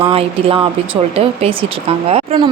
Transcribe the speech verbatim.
இப்படிலாம் அப்படின்னு சொல்லிட்டு பேசிகிட்டு இருக்காங்க. அப்புறம் நம்ம